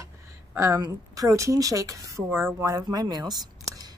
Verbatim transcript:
um, protein shake for one of my meals.